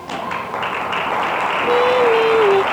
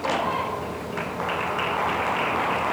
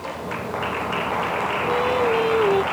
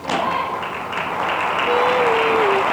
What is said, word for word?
(no speech)